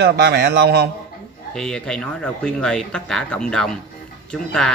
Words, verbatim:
ba mẹ anh Long không? Thì thầy nói rồi, khuyên rồi tất cả cộng đồng chúng ta